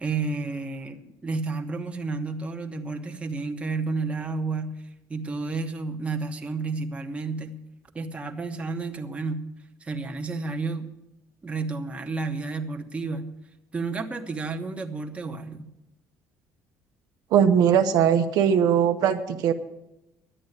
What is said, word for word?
eh, le estaban promocionando todos los deportes que tienen que ver con el agua y todo eso, natación principalmente. Y estaba pensando en que, bueno, sería necesario retomar la vida deportiva. ¿Tú nunca has practicado algún deporte o algo? Pues mira, sabes que yo practiqué